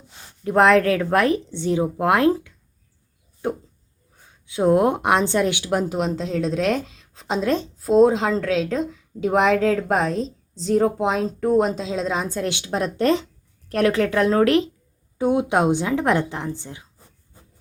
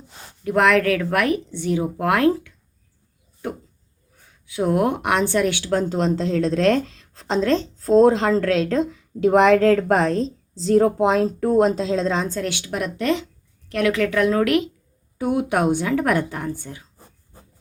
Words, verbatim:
Divided by zero point to. So answer ಎಷ್ಟು ಬಂತು ಅಂತ ಹೇಳಿದ್ರೆ, ಅಂದರೆ four hundred divided by zero point two ಅಂತ ಹೇಳಿದ್ರೆ ಆನ್ಸರ್ ಎಷ್ಟು ಬರುತ್ತೆ? ಕ್ಯಾಲ್ಕುಲೇಟ್ರಲ್ಲಿ ನೋಡಿ, ಟೂ ತೌಸಂಡ್ ಬರುತ್ತೆ ಆನ್ಸರ್.